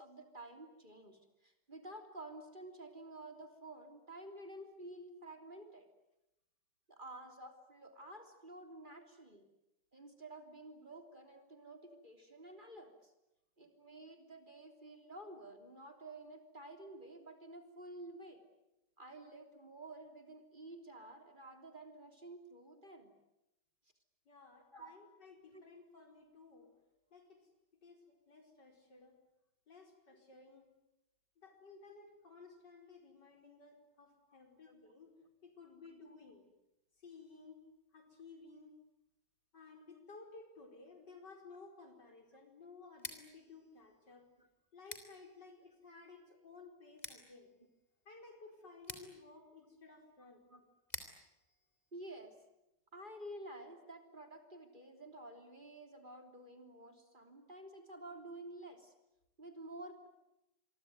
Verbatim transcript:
of the time changed. Without constant checking of the phone, time didn't feel fragmented. The hours of flo- hours flowed naturally instead of being broken into notification and alerts. It made the day feel longer, not uh, in a tiring way, but in a full way. I lived more within each hour rather than rushing through them. Yeah, time felt different for me too. Like it's it is less rushed, less pressuring. The internet constantly reminding us of everything we could be doing, seeing, achieving, and without it today, there was no comparison, no ability to catch up. Life felt like it had its own pace again, and I could finally walk instead of run. Yes, I realize that productivity isn't always about doing more. Sometimes it's about doing less with more